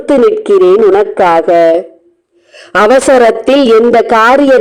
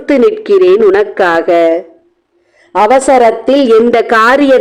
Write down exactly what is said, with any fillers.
நிற்கிறேன் உனக்காக. அவசரத்தில் எந்த காரிய